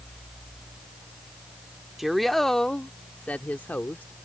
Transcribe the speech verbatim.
"Cheerio," said his host,